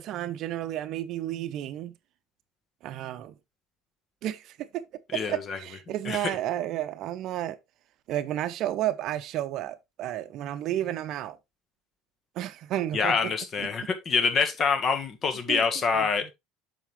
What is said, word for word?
time, generally, I may be leaving. Um, yeah, exactly. It's not, uh, yeah, I'm not, like, when I show up, I show up. Uh, when I'm leaving, I'm out. I'm Yeah, I understand. Yeah, the next time I'm supposed to be outside,